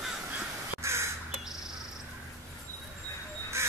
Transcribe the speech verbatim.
(no speech)